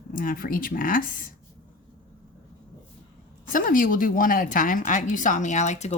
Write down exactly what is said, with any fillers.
uh, for each mass. Some of you will do one at a time. I, you saw me. I like to go